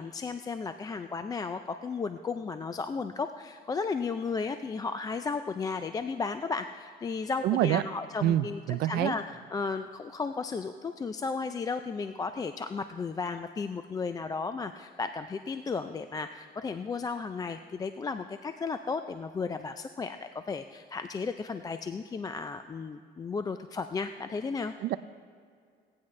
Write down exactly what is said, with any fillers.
xem xem là cái hàng quán nào á có cái nguồn cung mà nó rõ nguồn gốc. Có rất là nhiều người á thì họ hái rau của nhà để đem đi bán đó bạn. Thì rau của Đúng rồi nhà đó. họ trồng Ừm, thì chắc mình có chắn thấy. là, ờ, cũng không có sử dụng thuốc trừ sâu hay gì đâu, thì mình có thể chọn mặt gửi vàng và tìm một người nào đó mà bạn cảm thấy tin tưởng để mà có thể mua rau hàng ngày. Thì đấy cũng là một cái cách rất là tốt để mà vừa đảm bảo sức khỏe lại có vẻ hạn chế được cái phần tài chính khi mà, ừm, mua đồ thực phẩm nha. Bạn thấy thế nào? Đúng rồi.